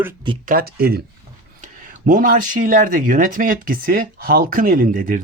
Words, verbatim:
Dikkat edin. Monarşilerde yönetme yetkisi halkın elindedir